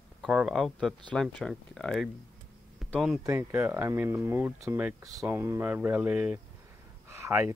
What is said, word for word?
carve out that slime chunk. I don't think uh, I'm in the mood to make some uh, really high